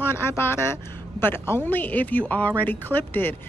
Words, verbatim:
on Ibotta, but only if you already clipped it